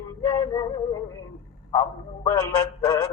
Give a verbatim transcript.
அம்பலத்த